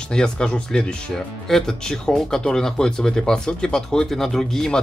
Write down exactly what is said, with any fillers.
Я скажу следующее. Этот чехол, который находится в этой посылке, подходит и на другие модели.